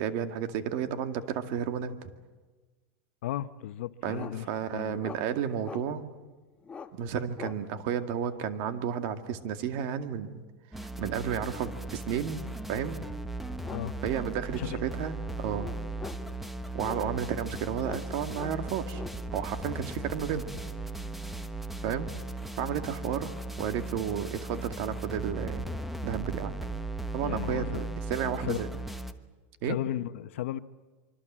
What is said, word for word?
تلاقي بيعمل حاجات زي كده، وهي طبعا انت بتلعب في الهرمونات. اه بالظبط ايوه، هي دي المشكلة. فمن اقل موضوع مثلا كان اخويا اللي هو كان عنده واحده على الفيس نسيها يعني من من قبل ما يعرفها بسنين، فاهم؟ اه فهي قامت دخلت شافتها، اه، وعم- وعملت عليها مشكله، هو طبعا ما يعرفهاش، هو حرفيا ما كانش في كلام ما بينهم، فاهم؟ فعملتها حوار وقالت له اتفضل تعالى خد الذهب بتاعك. طبعا يا اخويا نهار أبيض. سمع واحده. بس ايه؟ سبب الم... سبب